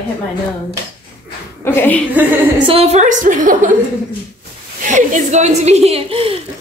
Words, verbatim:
I hit my nose. Okay. So the first round is going to be